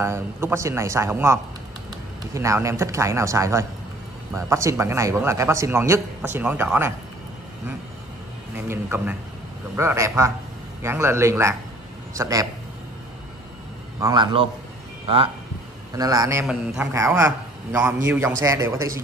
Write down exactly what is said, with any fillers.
Đúc passin này xài không ngon, thì khi nào anh em thích xài cái nào xài thôi, mà passin bằng cái này vẫn là cái passin ngon nhất. Passin ngón trỏ nè, anh em nhìn cùm nè, cùm rất là đẹp ha, gắn lên liền lạc, sạch đẹp, ngon lành luôn đó. Cho nên là anh em mình tham khảo ha, nhiều dòng xe đều có thể sử dụng